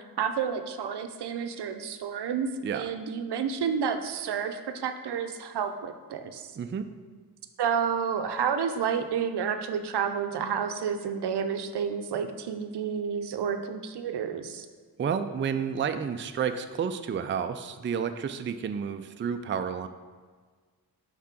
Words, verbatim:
after electronics damage during storms, Yeah. and you mentioned that surge protectors help with this. hmm So, how does lightning actually travel into houses and damage things like T Vs or computers? Well, when lightning strikes close to a house, the electricity can move through power lines